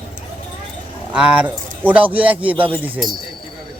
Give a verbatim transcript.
আর ওটাও কি একইভাবে দিচ্ছেন?